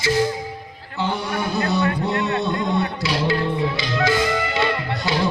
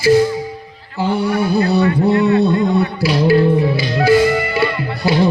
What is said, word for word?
আহত